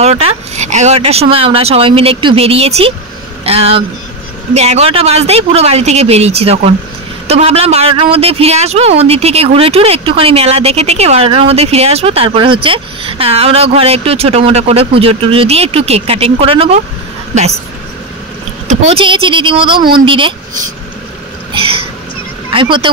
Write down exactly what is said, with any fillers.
এগারোটা এগারোটার সময় আমরা সবাই মিলে একটু বেরিয়েছি, এগারোটা বাজতেই পুরো বাড়ি থেকে বেরিয়েছি তখন। তো ভাবলাম বারোটার মধ্যে ফিরে আসবো, মন্দির থেকে ঘুরে টুরে একটুখানি মেলা দেখে থেকে বারোটার মধ্যে ফিরে আসবো। তারপরে হচ্ছে আমরা ঘরে একটু ছোটো মোটো করে পুজো টুজো দিয়ে একটু কেক কাটিং করে নেবো, ব্যাস। তো পৌঁছে গেছি রীতিমতো মন্দিরে। আমি প্রত্যেক